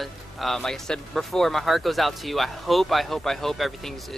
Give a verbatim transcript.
Um, like I said before, my heart goes out to you. I hope, I hope, I hope everything's